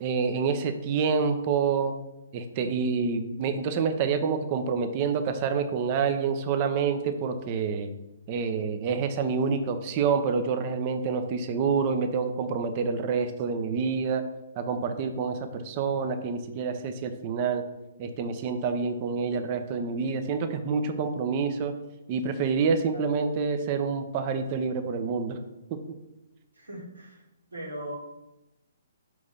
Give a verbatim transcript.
en, en ese tiempo, este, y me- entonces me estaría como que comprometiendo a casarme con alguien solamente porque eh, es esa mi única opción, pero yo realmente no estoy seguro y me tengo que comprometer el resto de mi vida a compartir con esa persona que ni siquiera sé si al final este, me sienta bien con ella el resto de mi vida. Siento que es mucho compromiso y preferiría simplemente ser un pajarito libre por el mundo. Pero